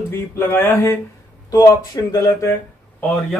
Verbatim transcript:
द्वीप लगाया है तो ऑप्शन गलत है, और